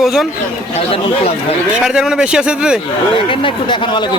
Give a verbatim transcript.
ওজন সাড়ে চার মানে বেশি আছে? দেখেন না একটু দেখান ভালো করে।